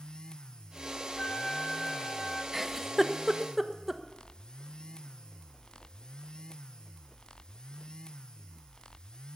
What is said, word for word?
(no speech)